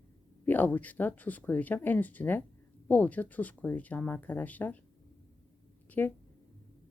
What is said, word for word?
Bir avuç da tuz koyacağım. En üstüne bolca tuz koyacağım arkadaşlar. Ki